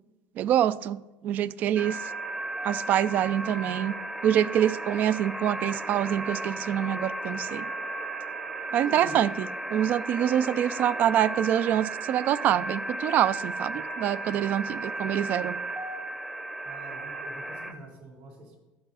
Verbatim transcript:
Eu gosto. O jeito que eles... As paisagens também. O jeito que eles comem, assim, com aqueles pauzinhos que eu esqueci o nome agora, que eu não sei. Mas interessante. Os antigos, os antigos tratados da época dos regiões que você vai gostar. Bem cultural, assim, sabe? Da época deles antiga, como eles eram.